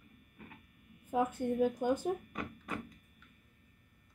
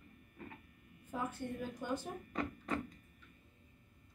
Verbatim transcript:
Foxy's a bit closer.